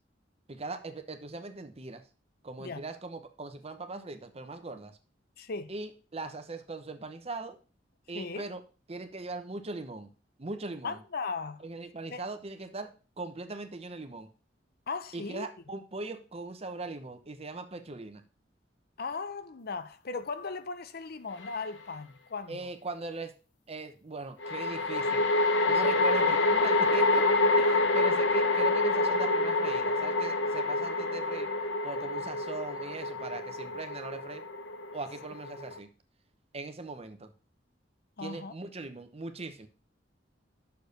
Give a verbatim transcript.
picadas espe- exclusivamente en tiras, como en Ya, tiras como, como si fueran papas fritas, pero más gordas. sí, Y las haces con su empanizado, y, sí. pero tienen que llevar mucho limón, mucho limón. Anda. En el empanizado Me- tiene que estar completamente lleno de limón. ah, Y queda sí. un pollo con un sabor a limón y se llama pechurina. Anda. Pero ¿cuándo le pones el limón al pan? ¿Cuándo? Eh, cuando les... eh, bueno, qué difícil. No recuerdo en qué momento, pero sé que creo que en el sazón de la primera freída. ¿Sabes que se pasa antes de freír por como un sazón y eso para que se impregne a la hora de freír? O aquí por lo menos se hace así. En ese momento. Tiene Ajá. mucho limón, muchísimo.